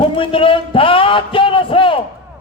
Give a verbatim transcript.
국민들은 다 깨어나서